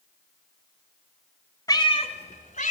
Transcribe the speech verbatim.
(no speech)